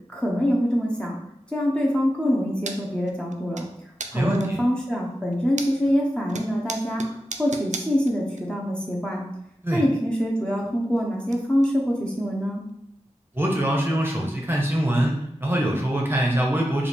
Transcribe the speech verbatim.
可能也会这么想，这样对方更容易接受别的角度了。讨论的方式啊，本身其实也反映了大家获取信息的渠道和习惯。那你平时主要通过哪些方式获取新闻呢？我主要是用手机看新闻，然后有时候会看一下微博